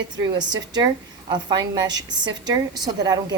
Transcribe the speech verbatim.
through a sifter, a fine mesh sifter, so that I don't get